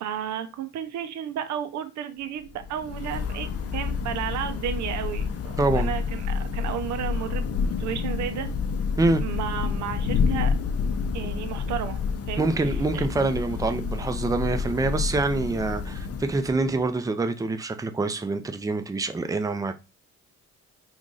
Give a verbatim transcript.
فكومبنسيشن بقى واوردر جديد بقى ومش عارف ايه، فاهم؟ بلعلعوا الدنيا قوي. طبعا انا كان كان اول مره امر بسيتويشن زي ده امم مع مع شركه يعني محترمه، فاهم؟ ممكن ممكن فعلا يبقى متعلق بالحظ ده مية في المية، بس يعني آه، فكرة ان انت برضو تقدري تقولي بشكل كويس في الانترفيو، ما تبقيش قلقانة وما